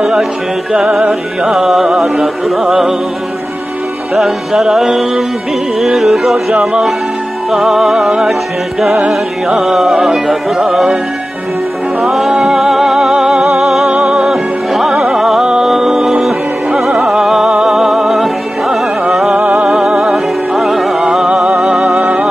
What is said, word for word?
Deryadadılar, benzeren bir kocaman taç deryadadılar. Ah, ah, ah, ah.